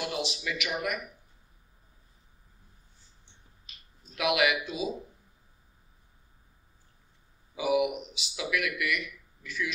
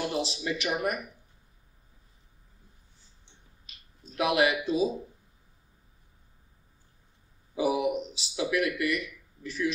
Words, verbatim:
als Midjourney. Dále tu uh, Stability Diffusion